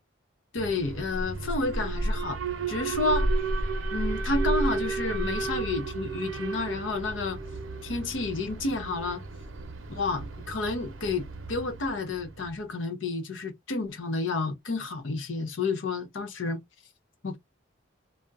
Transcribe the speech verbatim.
对，呃，氛围感还是好，只是说，嗯，它刚好就是没下雨，停雨停了，然后那个天气已经建好了，哇，可能给给我带来的感受可能比就是正常的要更好一些，所以说当时。